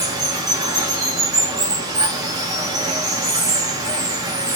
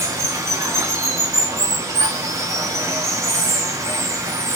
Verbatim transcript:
(no speech)